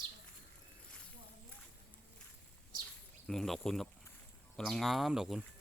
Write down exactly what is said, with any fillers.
หนึ่งดอกคุณครับกำลังงามดอกคุณ